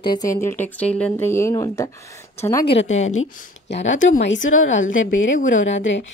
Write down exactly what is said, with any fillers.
Senthil textile ಅಂದರೆ ಏನು ಅಂತ ಚೆನ್ನಾಗಿರುತ್ತೆ ಅಲ್ಲಿ. ಯಾರಾದರೂ ಮೈಸೂರವ್ರು ಅಲ್ಲದೆ ಬೇರೆ ಊರವರಾದರೆ